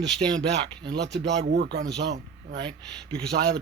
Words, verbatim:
to stand back and let the dog work on his own, right? Because I have a